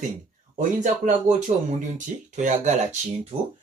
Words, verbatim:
thing. Oyinza kulaga otya omuntu nti toyagala kintu